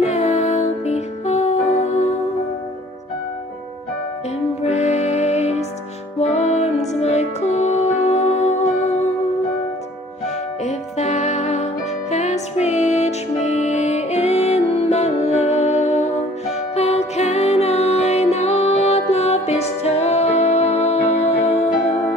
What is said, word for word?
Now behold, embraced warms my cold. If thou hast reached me in my low, how can I not love bestow?